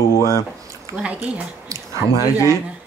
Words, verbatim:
Cô hai ký hả? Không hai ký,